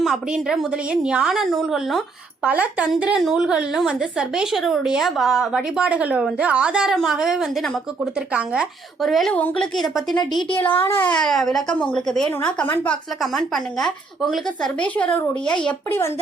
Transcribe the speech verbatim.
அப்படின்ற முதலிய ஞான நூல்களிலும் பல தந்திர நூல்களிலும் வந்து சர்வேஸ்வரருடைய வழிபாடுகளை வந்து ஆதாரமாகவே வந்து நமக்கு கொடுத்துருக்காங்க. ஒருவேளை உங்களுக்கு இதை பற்றின டீட்டெயிலான விளக்கம் உங்களுக்கு வேணும்னா கமெண்ட் பாக்ஸில் கமெண்ட் பண்ணுங்கள். உங்களுக்கு சர்வேஸ்வரருடைய எப்படி வந்து